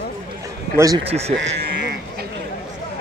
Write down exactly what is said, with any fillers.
L'Égypticienne.